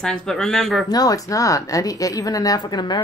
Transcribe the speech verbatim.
Times, but remember... No, it's not. Any, even an African American